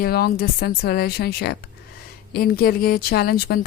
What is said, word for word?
long distance relationship. इनके लिए challenge बनता